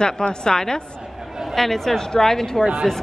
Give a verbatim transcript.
up beside us, and it starts driving towards this